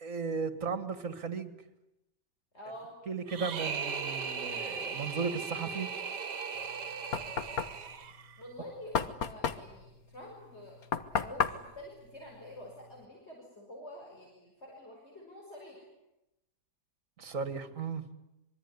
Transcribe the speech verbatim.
إيه، ترامب في الخليج. اه. احكي لي كده من منظورك الصحفي. والله هو ترامب هو مش مختلف كتير عن باقي رؤساء امريكا، بس هو يعني الفرق الوحيد ان هو صريح. صريح. مم.